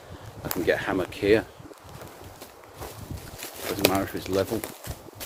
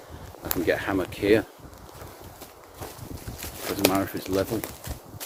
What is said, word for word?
I can get a hammock here. Doesn't matter if it's level.